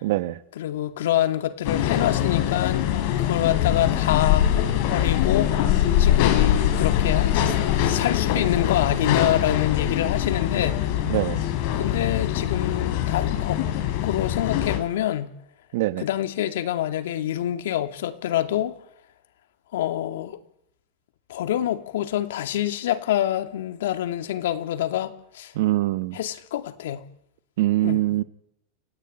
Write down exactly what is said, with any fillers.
네네. 그리고 그러한 것들을 해놨으니까 그걸 갖다가 다 버리고 지금 그렇게 살 수도 있는 거 아니냐라는 얘기를 하시는데, 네. 근데 지금 다 거꾸로 생각해 보면 그 당시에 제가 만약에 이룬 게 없었더라도 어, 버려놓고선 다시 시작한다라는 생각으로다가 음. 했을 것 같아요. 음.